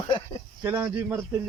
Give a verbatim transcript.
Kailangan dyan yung martilyo.